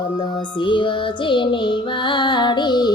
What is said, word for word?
શિવજીની વાડી